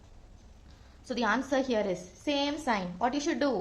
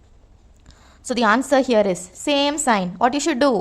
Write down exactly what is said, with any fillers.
So the answer here is same sign. What you should do?